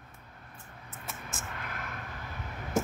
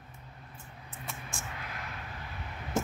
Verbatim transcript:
(no speech)